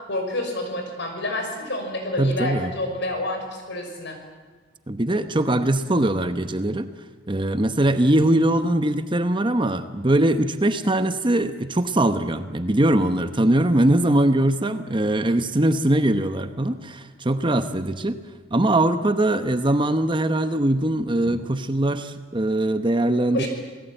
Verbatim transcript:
Korkuyorsun otomatikman. Bilemezsin ki onun ne kadar Tabii iyi veya tabii. kötü olduğunu veya o anki psikolojisini. Bir de çok agresif oluyorlar geceleri. Ee, mesela iyi huylu olduğunu bildiklerim var ama böyle üç beş tanesi çok saldırgan. Ya biliyorum onları, tanıyorum ve ne zaman görsem e, üstüne üstüne geliyorlar falan. Çok rahatsız edici. Ama Avrupa'da e, zamanında herhalde uygun e, koşullar e, değerlendirip